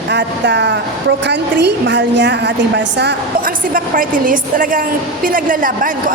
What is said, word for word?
At uh, pro-country, mahal niya ang ating bansa. Ang Sibak Party List talagang pinaglalaban